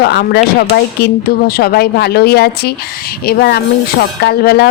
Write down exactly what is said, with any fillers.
তো আমরা সবাই কিন্তু সবাই ভালোই আছি। এবার আমি সকালবেলা